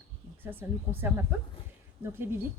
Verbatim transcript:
Donc ça, ça nous concerne un peu. Donc les biliques,